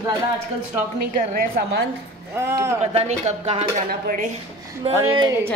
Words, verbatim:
ज़्यादा आजकल स्टॉक नहीं कर रहे हैं सामान, क्योंकि पता नहीं कब कहाँ जाना पड़े। और ये मैंने